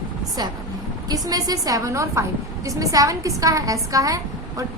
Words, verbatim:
Seven है। किसमें से? सेवन और फाइव। जिसमें सेवन किसका है? एस का है और